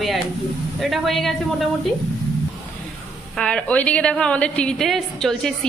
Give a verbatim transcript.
আর কি। তো এটা হয়ে গেছে মোটামুটি। আর ওইদিকে দেখো আমাদের টিভিতে চলছে